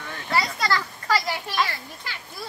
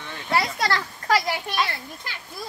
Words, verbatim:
Guys gotta cut your hand. You can't do